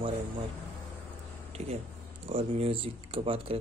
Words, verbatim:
हमारे एम आई, ठीक है। और म्यूज़िक की बात करें